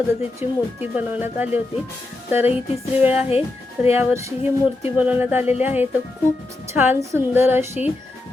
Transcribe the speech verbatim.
पद्धतीची मूर्ती बनवण्यात आली होती, तर ही तिसरी वेळ आहे. तर यावर्षी ही मूर्ती बनवण्यात आलेली आहे. तर खूप छान सुंदर अशी